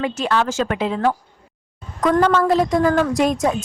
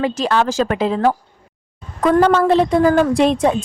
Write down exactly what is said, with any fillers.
Committee ആവശ്യപ്പെട്ടിരുന്നു. കുന്നമംഗലത്തു നിന്നും ജയിച്ച